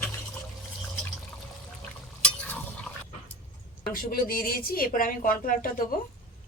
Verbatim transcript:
মাংসগুলো দিয়ে দিয়েছি, এরপর আমি কর্নফ্লাওয়ারটা দেবো।